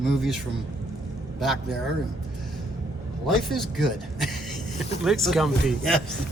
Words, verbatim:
movies from back there. And life is good. It looks comfy. Yes.